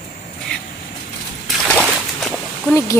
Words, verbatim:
కొన్ని